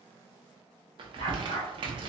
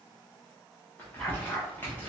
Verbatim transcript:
(no speech)